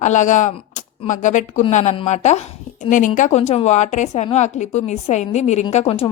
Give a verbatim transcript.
అలాగా మగ్గబెట్టుకున్నాను అనమాట. నేను ఇంకా కొంచెం వాటర్ వేసాను, ఆ క్లిప్ మిస్ అయింది. మీరు ఇంకా కొంచెం